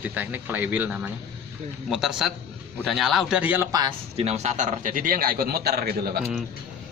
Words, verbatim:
di teknik flywheel namanya. Muter set, udah nyala, udah dia lepas dinamo starter. Jadi dia nggak ikut muter gitu loh Pak. Hmm.